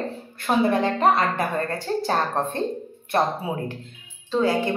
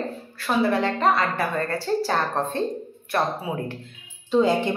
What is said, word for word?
সন্ধ্যাবেলা একটা আড্ডা হয়ে গেছে, চা কফি চপ মুড়ির। তো একেবারে